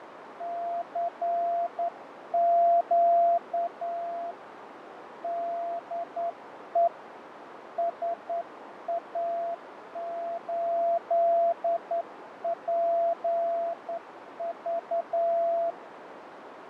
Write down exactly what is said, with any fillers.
(no speech)